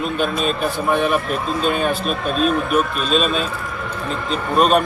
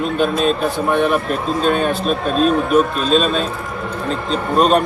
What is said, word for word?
धरणे एका समाजाला पेटून देणे असलं कधीही उद्योग केलेला नाही आणि ते पुरोगामी